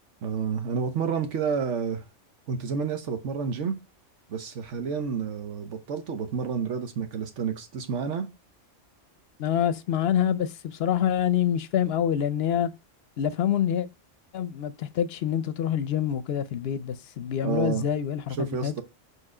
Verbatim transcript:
آه، انا بتمرن كده. كنت زمان يا اسطى بتمرن جيم، بس حاليا آه، بطلت وبتمرن رياضه اسمها كاليستانكس، تسمع عنها؟ انا اسمع عنها بس بصراحة يعني مش فاهم قوي، لان هي اللي افهمه ان هي ما بتحتاجش ان انت تروح الجيم وكده، في البيت بس بيعملوها اه، ازاي وايه الحركات شوف يا اسطى، بتاعتها؟